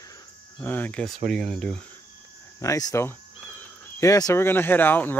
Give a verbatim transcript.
I guess what are you gonna do? Nice though. Yeah, so we're gonna head out and